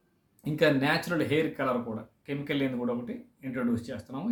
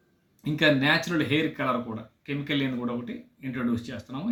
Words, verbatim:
ఇంకా natural hair colour కూడా chemical లేని కూడా ఒకటి ఇంట్రొడ్యూస్ చేస్తున్నాము.